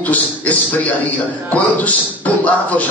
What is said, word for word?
Quantos esfriaria? Quantos pulavam já?